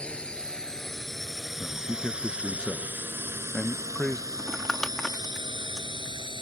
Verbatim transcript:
No, he kept this to himself. And praise